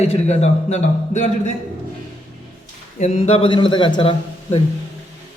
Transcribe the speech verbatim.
കഴിച്ചെടുക്കാം കേട്ടോ. എന്താണ്ടോ ഇത് കാണിച്ചെടുത്ത് എന്താ അപ്പം ഇതിനുള്ളത്തെ കച്ചറ.